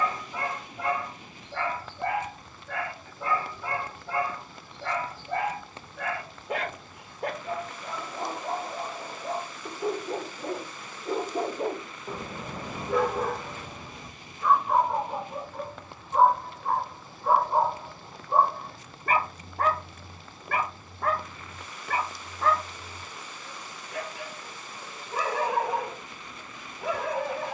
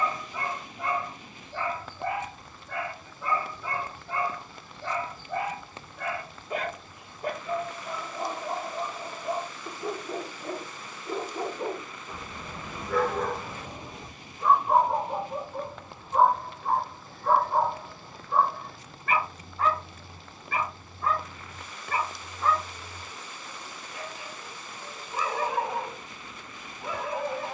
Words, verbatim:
(no speech)